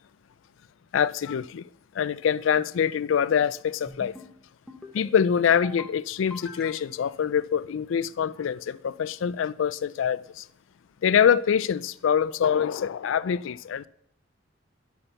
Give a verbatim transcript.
Absolutely. And it can translate into other aspects of life. People who navigate extreme situations often report increased confidence in professional and personal challenges. They develop patience, problem solving abilities, and